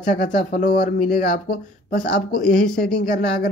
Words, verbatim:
अच्छा खासा फॉलोवर मिलेगा आपको। बस आपको यही सेटिंग करना है। अगर